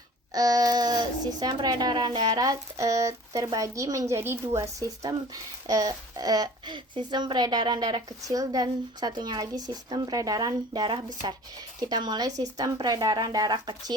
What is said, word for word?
Uh, sistem peredaran darah uh, terbagi menjadi dua sistem, uh, uh, sistem peredaran darah kecil dan satunya lagi sistem peredaran darah besar. Kita mulai sistem peredaran darah kecil.